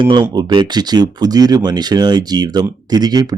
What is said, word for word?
ങ്ങളും ഉപേക്ഷിച്ച് പുതിയൊരു മനുഷ്യനായി ജീവിതം തിരികെ